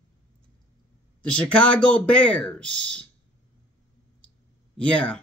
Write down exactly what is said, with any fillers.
The Chicago Bears. Yeah.